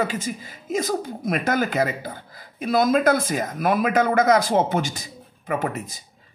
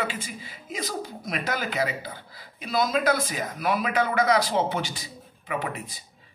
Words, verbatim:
रखी ये सब मेटाल क्यारेक्टर ये नॉन मेटाल से नॉन मेटाल गुड़ाक आर सब अपोजिट प्रॉपर्टीज